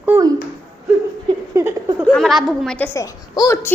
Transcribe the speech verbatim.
আমার আব্বু ঘুমাইতেছে। ও